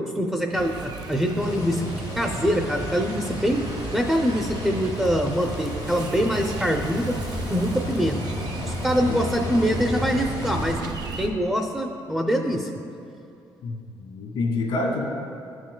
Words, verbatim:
Eu costumo fazer aquela... A gente tem uma linguiça caseira, cara. Aquela linguiça bem... Não é aquela linguiça que tem muita manteiga. Aquela bem mais carnuda, com muita pimenta. Se o cara não gostar de pimenta, ele já vai refugar. Mas quem gosta, é uma delícia. Entendi, cara.